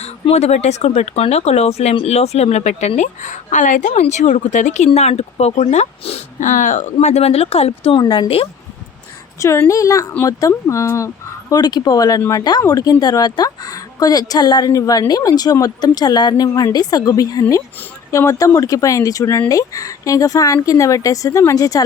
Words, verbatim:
మూత పెట్టేసుకొని పెట్టుకోండి. ఒక లో ఫ్లేమ్ లో ఫ్లేమ్లో పెట్టండి. అలా అయితే మంచిగా ఉడుకుతుంది. కింద అంటుకుపోకుండా మధ్య మధ్యలో కలుపుతూ ఉండండి. చూడండి ఇలా మొత్తం ఉడికిపోవాలన్నమాట. ఉడికిన తర్వాత కొంచెం చల్లారనివ్వండి. మంచిగా మొత్తం చల్లారనివ్వండి సగ్గు బియ్యాన్ని. ఇక మొత్తం ఉడికిపోయింది చూడండి. ఇంకా ఫ్యాన్ కింద పెట్టేస్తే మంచిగా